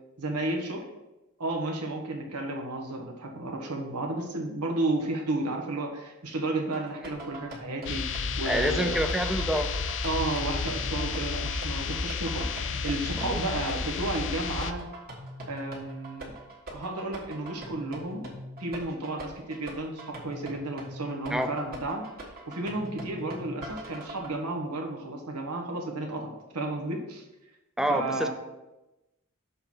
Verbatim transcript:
زمايل شغل اه ماشي، ممكن نتكلم ونهزر ونضحك ونقرب شويه من بعض، بس برضه في حدود، عارف اللي هو مش لدرجه بقى ان انا احكي لهم كل حاجه في حياتي و آه، لازم يبقى في حدود اه اه واحده اسرار كده، لا مش ما بتخش فيها خالص. الصحاب بقى بتوع الجامعه، آم، هقدر اقول لك انه مش كلهم، في منهم طبعا ناس كتير جدا صحاب كويسه جدا وبحسهم ان هم اه فعلا بتاعهم، وفي منهم كتير برضه للاسف كانوا صحاب جامعه، ومجرد ما خلصنا جامعه خلاص الدنيا اتقطعت، فاهم قصدي؟ ف اه بس